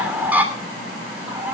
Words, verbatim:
(no speech)